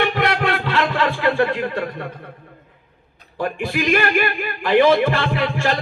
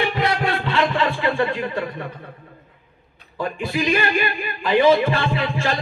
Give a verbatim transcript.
भारतवर्ष के अंदर जीवित रखना था। और इसीलिए अयोध्या से चल